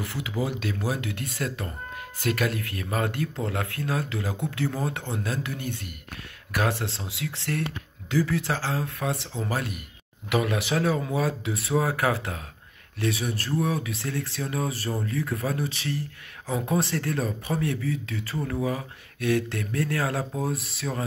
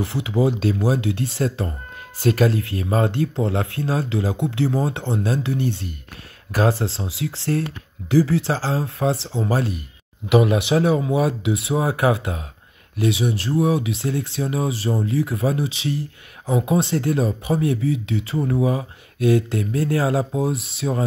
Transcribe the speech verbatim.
Le football des moins de dix-sept ans s'est qualifié mardi pour la finale de la Coupe du Monde en Indonésie, grâce à son succès deux buts à un face au Mali. Dans la chaleur moite de Surakarta, les jeunes joueurs du sélectionneur Jean-Luc Vanucci ont concédé leur premier but du tournoi et étaient menés à la pause sur un